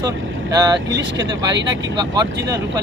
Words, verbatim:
ইলিশ খেতে পারি না কিংবা অরিজিনাল রূপালী